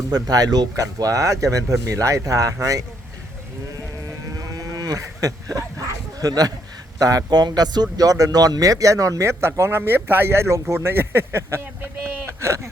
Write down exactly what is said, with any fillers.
เพิ่นถ่ายรูปกันว่าจะเป็นเพิ่นมีไล่ทาให้นะตากองกระสุดยอดนอนเมฟยายนอนเมฟตากองน้ำเมฟไทยยายลงทุนนะยายเมฟเบเบ้